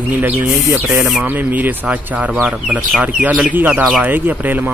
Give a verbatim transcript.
लगी है कि अप्रैल माह में मेरे साथ चार बार बलात्कार किया। लड़की का दावा है कि अप्रैल माह